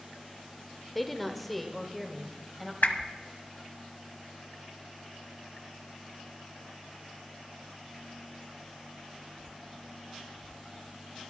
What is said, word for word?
They did not see or hear me, and I